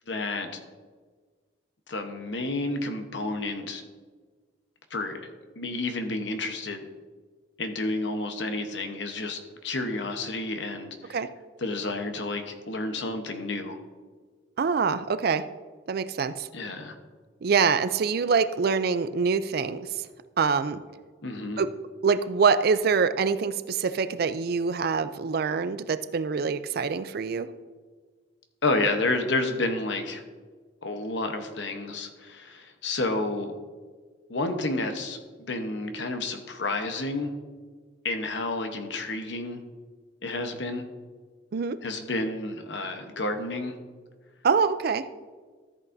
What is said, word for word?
that the main component for me even being interested in doing almost anything is just curiosity and Okay. the desire to like learn something new. Ah, okay. That makes sense. Yeah. Yeah, and so you like learning new things. Um, uh, hmm like what is there anything specific that you have learned that's been really exciting for you? Oh yeah, there's there's been like a lot of things. So one thing that's been kind of surprising in how like intriguing it has been Mhm. has been uh, gardening. Oh, okay.